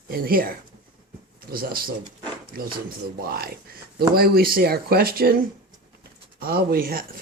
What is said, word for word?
in here, because that's the goes into the why. The way we see our question, all we have